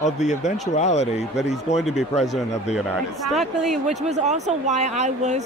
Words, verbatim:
of the eventuality that he's going to be president of the United States. Exactly, which was also why I was